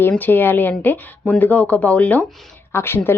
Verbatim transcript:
ఏం చేయాలి అంటే ముందుగా ఒక బౌల్లో అక్షింతలు